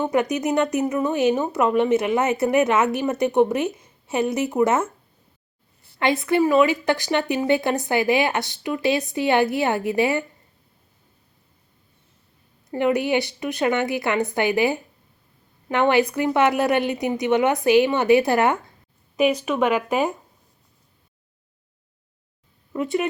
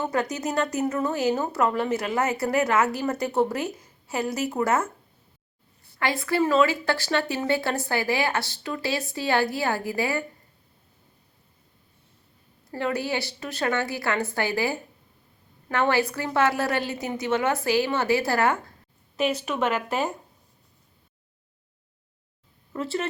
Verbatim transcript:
ಪ್ರತಿದಿನ ತಿಂದ್ರೂ ಏನೂ ಪ್ರಾಬ್ಲಮ್ ಇರಲ್ಲ, ಯಾಕಂದರೆ ರಾಗಿ ಮತ್ತು ಕೊಬ್ಬರಿ ಹೆಲ್ದಿ ಕೂಡ. ಐಸ್ ಕ್ರೀಮ್ ನೋಡಿದ ತಕ್ಷಣ ತಿನ್ಬೇಕು ಅನಿಸ್ತಾ ಇದೆ, ಅಷ್ಟು ಟೇಸ್ಟಿಯಾಗಿ ಆಗಿದೆ. ನೋಡಿ ಎಷ್ಟು ಚೆನ್ನಾಗಿ ಕಾಣಿಸ್ತಾ ಇದೆ. ನಾವು ಐಸ್ ಕ್ರೀಮ್ ಪಾರ್ಲರಲ್ಲಿ ತಿಂತೀವಲ್ವ, ಸೇಮ್ ಅದೇ ಥರ ಟೇಸ್ಟು ಬರುತ್ತೆ. ರುಚಿ ರುಚಿ